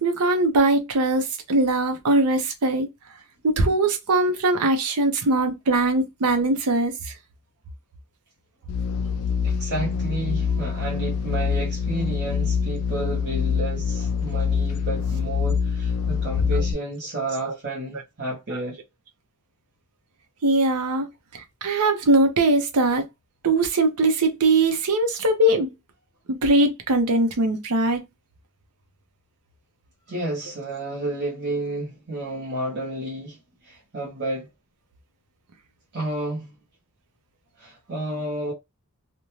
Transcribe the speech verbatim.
You can't buy trust, love, or respect. Those come from actions, not blank balances. Exactly, and in my experience, people with less money but more compassions are often happier. Yeah, I have noticed that true simplicity seems to be breed contentment, right? Yes, uh, living uh, modernly, uh, but uh, uh,